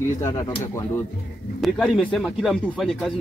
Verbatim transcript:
Sikiliza hata toka kwa ndoto. Serikali imesema kila mtu ufanye kazi